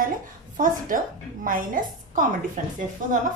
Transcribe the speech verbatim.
first minus common difference F എന്ന് പറഞ്ഞാൽ